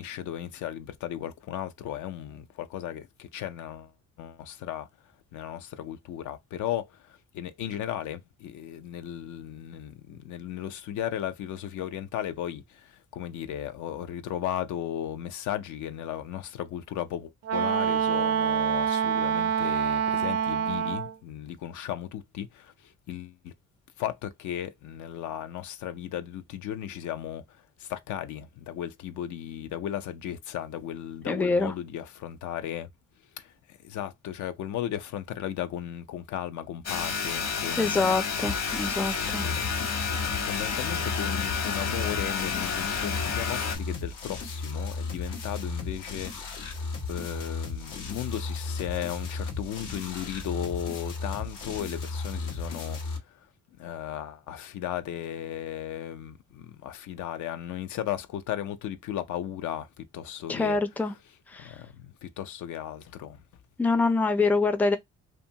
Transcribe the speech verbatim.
dove inizia la libertà di qualcun altro è un qualcosa che, che c'è nella nostra, nella nostra cultura, però e in generale eh, nel, nel- nello studiare la filosofia orientale poi, come dire, ho, ho ritrovato messaggi che nella nostra cultura popolare sono assolutamente presenti e vivi, li conosciamo tutti. Il il fatto è che nella nostra vita di tutti i giorni ci siamo staccati da quel tipo di, da quella saggezza, da quel, da È quel modo vero. di affrontare, esatto, cioè quel modo di affrontare la vita con, con calma, con pace, con, Esatto, esatto. fondamentalmente con, con amore nei nei confronti sia nostri che del prossimo. È diventato invece, eh, il mondo si, si è a un certo punto indurito tanto e le persone si sono eh, affidate, affidate, hanno iniziato ad ascoltare molto di più la paura piuttosto che, Certo. eh, piuttosto che altro. No, no, no, è vero, guarda, hai